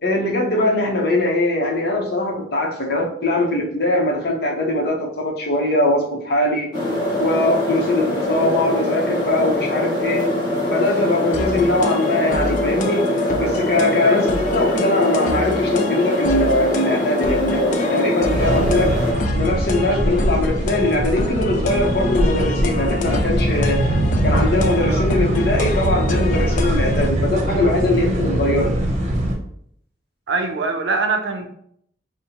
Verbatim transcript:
اللي جد بقى ان احنا بقينا ايه، يعني انا بصراحه كنت عكسك. انا كنت بعمل في الابتدائي، لما دخلت اعدادي بدات اتظبط شويه واظبط حالي ودروس الاتصال وذاكر ومش عارف ايه، بدات ابقى ملتزم نوعا ما يعني، فاهمني؟ بس ك كناس كده وكده انا ما عرفتش ناس جديده في ال- في الاعدادي الابتدائي تقريبا. زي ما قلت لك إحنا نفس الناس بنطلع من الابتدائي للاعدادي. في اللي صغير برضه المدرسين، يعني احنا ما كانش كان عندنا مدرسين الابتدائي طبعا عندنا مدرسين الاعدادي، فده الحاجه الوحيده اللي يمكن اتغيرت. ايوه ايوه، لا انا كان